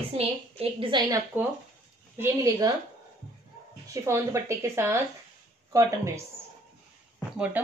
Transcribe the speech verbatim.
इसमें एक डिजाइन आपको ये मिलेगा शिफॉन दुपट्टे के साथ, कॉटन बेस बॉटम